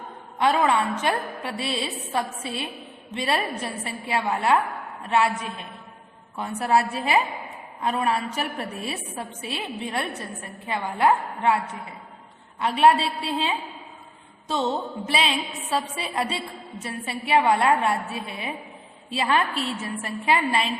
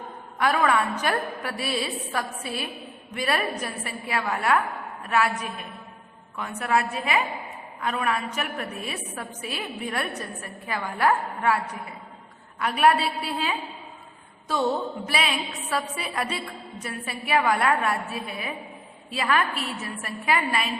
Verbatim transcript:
अरुणाचल प्रदेश सबसे विरल जनसंख्या वाला राज्य है। कौन सा राज्य है? अरुणाचल प्रदेश सबसे विरल जनसंख्या वाला राज्य है। अगला देखते हैं, तो ब्लैंक सबसे अधिक जनसंख्या वाला राज्य है। यहाँ की जनसंख्या